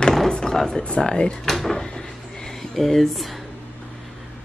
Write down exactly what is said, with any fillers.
this closet side is